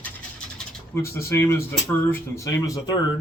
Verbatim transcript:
Looks the same as the first and same as the third.